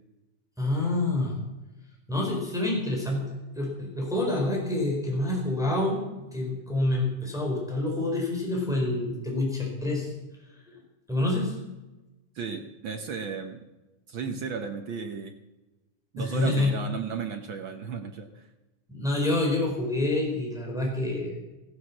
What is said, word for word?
Ah, no, sí, suena interesante. El, el juego, la verdad, que, que más he jugado, que como me empezó a gustar los juegos difíciles, fue el The Witcher tres. ¿Lo conoces? Sí, ese, soy sincero, le metí dos horas y no, no, no me enganchó igual, no me enganchó. No, yo, yo lo jugué y la verdad que